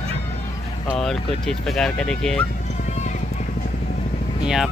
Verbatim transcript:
और कुछ इस प्रकार का देखिए यहाँ